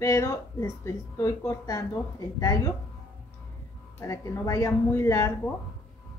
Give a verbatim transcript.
pero le estoy, estoy cortando el tallo para que no vaya muy largo